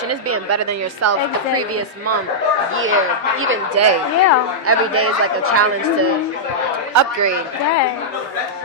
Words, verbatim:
Is being better than yourself exactly. the previous month, year, even day. Yeah. Every day is like a challenge to upgrade. Yeah.